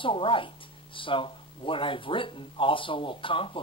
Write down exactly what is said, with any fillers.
all right. So what I've written also will complement